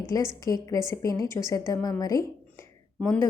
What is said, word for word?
Eggless cake రెసిపీని చూసేద్దామా మరి. ముందు